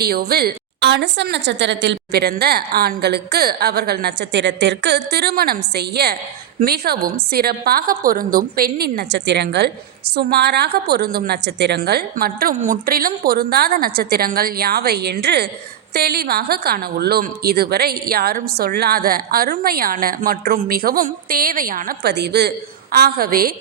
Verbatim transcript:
வீடியோவில் அனுசம் நட்சத்திரத்தில் பிறந்த ஆண்களுக்கு அவர்கள் நட்சத்திரத்திற்கு திருமணம் செய்ய மிகவும் சிறப்பாக பொருந்தும் பெண்ணின் நட்சத்திரங்கள், சுமாராக பொருந்தும் நட்சத்திரங்கள் மற்றும் முற்றிலும் பொருந்தாத நட்சத்திரங்கள் யாவை என்று தெளிவாக காண உள்ளோம். இதுவரை யாரும் சொல்லாத அருமையான மற்றும் மிகவும் தேவையான பதிவு. ஆகவே